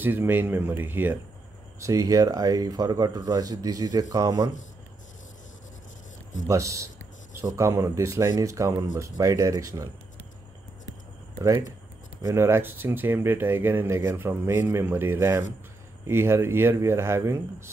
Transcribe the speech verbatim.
This is main memory here. See here, I forgot to draw it. This is a common bus. So common, this line is common bus, bidirectional, right? When you are accessing same data again and again from main memory RAM, here here we are having